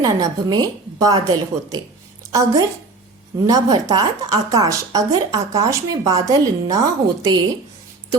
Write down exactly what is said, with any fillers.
नभ में बादल होते। अगर नभ अर्थात आकाश, अगर आकाश में बादल ना होते